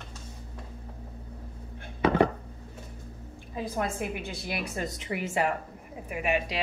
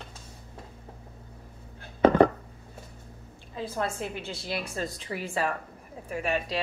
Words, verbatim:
I just want to see if he just yanks those trees out, if they're that dead.